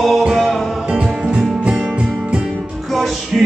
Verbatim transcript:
kości.